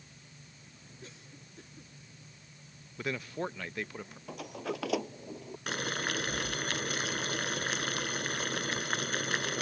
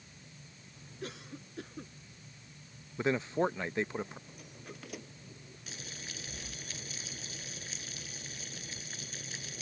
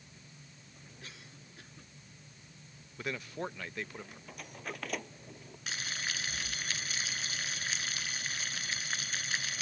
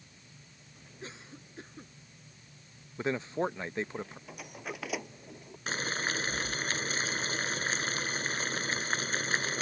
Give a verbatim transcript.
Within a fortnight, they put a...